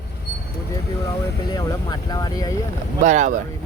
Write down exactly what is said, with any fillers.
બરાબર.